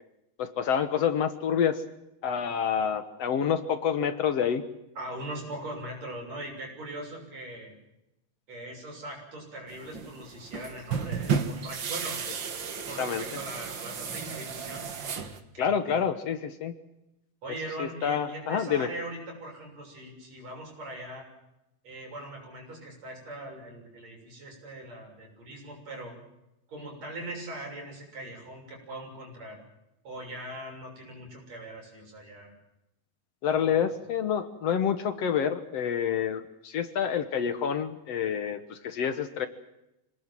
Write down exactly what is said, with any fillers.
pues pasaban cosas más turbias a, a unos pocos metros de ahí. A unos pocos metros, ¿no? Y qué curioso que, que esos actos terribles pues los hicieran en nombre de bueno, exactamente. La, la Inquisición. Claro, claro, sí, sí, sí. Oye, Ron, sí está... y, y en Ajá, esa dime. área ahorita, por ejemplo, si, si vamos para allá, eh, bueno, me comentas que está esta, el, el edificio este de, la, de turismo, pero como tal en esa área, en ese callejón, ¿qué puedo encontrar? O ya no tiene mucho que ver así, o sea, ya... La realidad es que no, no hay mucho que ver. Eh, sí está el callejón, eh, pues que sí es estrecho,